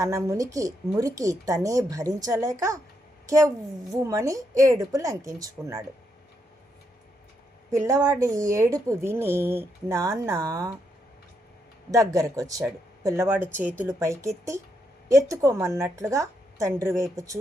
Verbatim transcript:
తన మునికి మురికి తనే భరించలేక కెవ్వుమని ఏడుపు లంకించుకున్నాడు. పిల్లవాడి ఏడుపు విని నాన్న దగ్గరకొచ్చాడు. పిల్లవాడు చేతులు పైకెత్తి ఎత్తుకోమన్నట్లుగా తండ్రి వైపు చూ